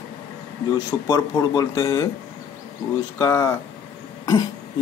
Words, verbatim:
जो super food बोलते हैं उसका